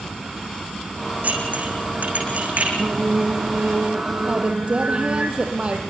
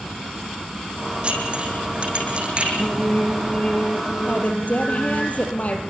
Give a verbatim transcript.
Or the dead hands that my